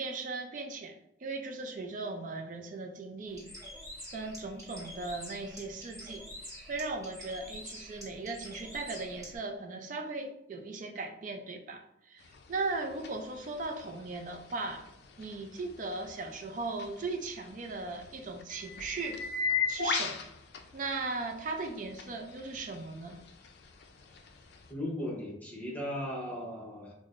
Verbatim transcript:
变深变浅，因为就是随着我们人生的经历跟种种的那一些事迹，会让我们觉得，哎，其实每一个情绪代表的颜色可能稍微有一些改变，对吧？那如果说说到童年的话，你记得小时候最强烈的一种情绪是什么？那它的颜色又是什么呢？如果你提到